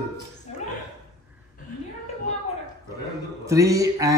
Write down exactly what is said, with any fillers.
Three and